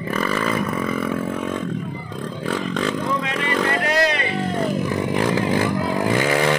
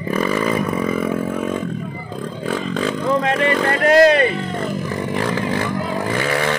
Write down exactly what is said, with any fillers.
Oh, Medi, Medi!